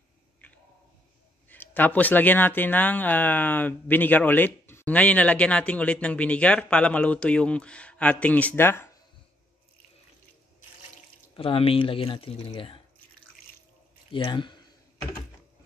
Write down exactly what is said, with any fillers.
Tapos lagyan natin ng uh, vinegar ulit. Ngayon nalagyan natin ulit ng vinegar para maluto yung ating isda. Maraming lagyan natin vinegar. Yan.